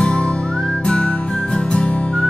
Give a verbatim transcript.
(no speech)